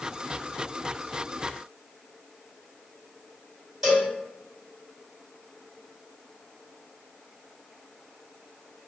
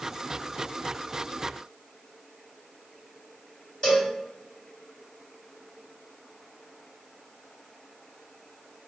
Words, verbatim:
(no speech)